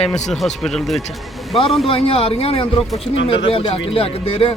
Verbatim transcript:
MS hospital ਦੇ ਵਿੱਚ ਬਾਹਰੋਂ ਦਵਾਈਆਂ ਆ ਰਹੀਆਂ ਨੇ, ਅੰਦਰੋਂ ਕੁਛ ਨਹੀਂ ਮਿਲ ਰਿਹਾ, ਲਿਆ ਕੇ ਲਿਆ ਕੇ ਦੇ ਰਹੇ।